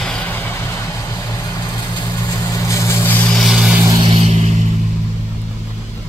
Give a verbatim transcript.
(no speech)